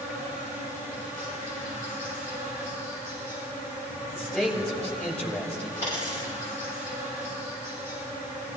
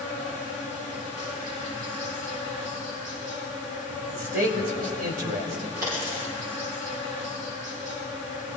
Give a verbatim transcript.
The statements was interesting.